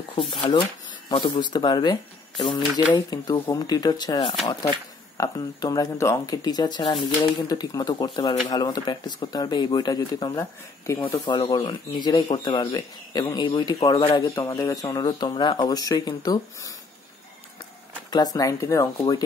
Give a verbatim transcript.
খুব ভালো মতো বুঝতে পারবে এবং নিজেরাই কিন্তু হোম টিউটর ছাড়া অর্থাৎ তোমরা কিন্তু অঙ্কের টিচার ছাড়া নিজেরাই কিন্তু ঠিকমতো করতে পারবে, ভালো মতো প্র্যাকটিস করতে পারবে। এই বইটা যদি তোমরা ঠিকমতো ফলো করো নিজেরাই করতে পারবে। এবং এই বইটি করবার আগে তোমাদের কাছে অনুরোধ, তোমরা অবশ্যই কিন্তু ক্লাস নাইন টেনের অঙ্ক বইটি